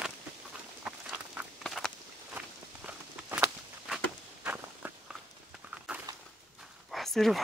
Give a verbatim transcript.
忘れるわ。